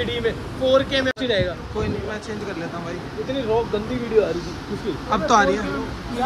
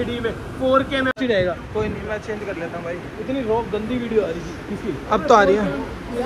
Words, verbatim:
Four के में जाएगा। कोई नहीं, मैं चेंज कर लेता हूँ भाई। इतनी रो गंदी वीडियो आ रही थी। अब तो आ रही है।